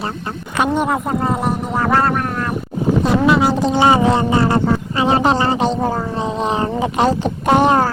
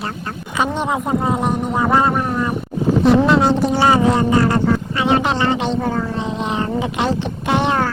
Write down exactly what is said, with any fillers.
கன்னிராசி முதல்ல இன்னைக்கு அபாரமான நாள். என்ன நினைக்கிறீங்களோ அது வந்து நடக்கும். அதை வந்து எல்லாரும் கை போடுவாங்க. இது வந்து கை கிட்டையோ